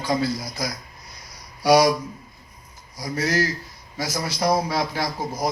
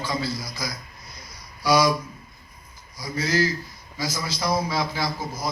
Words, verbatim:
मौका मिल जाता है। और मेरी मैं समझता हूँ मैं अपने आप को बहुत